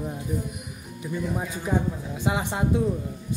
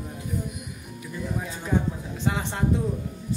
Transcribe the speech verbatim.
Waduh, demi memajukan salah satu